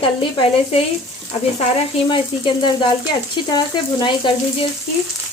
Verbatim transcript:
तल ली पहले से ही। अब ये सारा कीमा इसी के अंदर डाल के अच्छी तरह से भुनाई कर दीजिए इसकी।